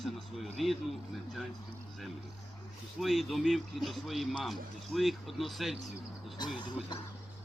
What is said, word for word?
на свою рідну мерчанську землю, до своєї домівки, до своєї мами, до своїх односельців, до своїх друзів.